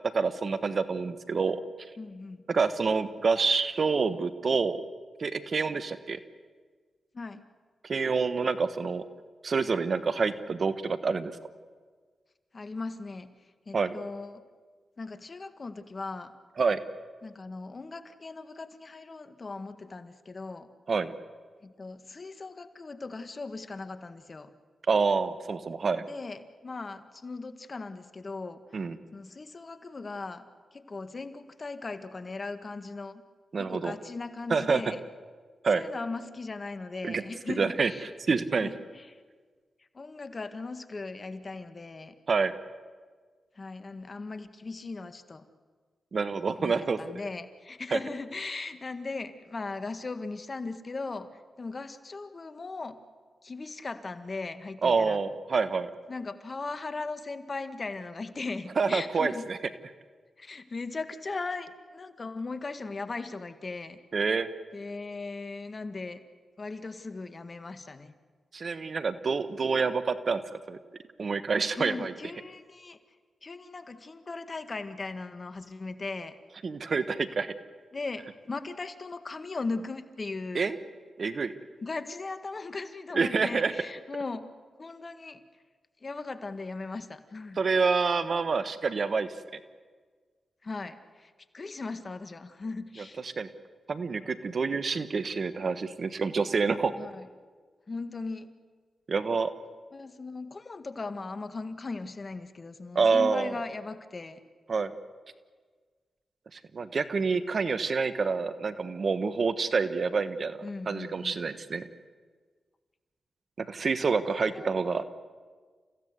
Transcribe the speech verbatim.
だからそんな感じだと思うんですけど、うんうん。なんかその合唱部と、け軽音でしたっけ？はい。軽音のなんかその、それぞれになんか入った動機とかってあるんですか？ありますね。えっはい。と、なんか中学校の時は、はい。なんかあの音楽系の部活に入ろうとは思ってたんですけど、はい。えっと、吹奏楽部と合唱部しかなかったんですよ。ああ、そもそも、はい。で、まあ、そのどっちかなんですけど、うん。その吹奏楽部が結構全国大会とか狙う感じの、結構ガなるほど。チな感じで、はい。そういうのあんま好きじゃないので 好きじゃない。好きじゃない。音楽は楽しくやりたいので、はい。はい、なんであんまり厳しいのはちょっとなるほど。な嫌だったるほどですね。んで はい。なんで、まあ合唱部にしたんですけど、でも合唱部も厳しかったんで、入っああ、てみたら。はいはい。なんかパワハラの先輩みたいなのがいて怖いですね。めちゃくちゃ、なんか思い返してもやばい人がいて、へえ。で、なんで、割とすぐ辞めましたね。ちなみになんかどう、どうやばかったんですかそれって。思い返してもやばいっなんか急に、て。急になんか筋トレ大会みたいなのを始めて、筋トレ大会。で、負けた人の髪を抜くっていう、ええぐい。ガチで頭おかしいと思って、えもう、本当にやばかったんでやめました。それは、まあまあ、しっかりやばいっすね。はい。びっくりしました、私は。いや、確かに、髪抜くってどういう神経してんねんって話ですね。しかも女性の。はい。本当に。やば。まあその顧問とかはまああんま関関与してないんですけど、その先輩があやばくて、あ、はい。確かに。まあ逆に関与してないから、なんかもう無法地帯でやばいみたいなうんうん感じかもしれないですね。なんか吹奏楽入ってた方が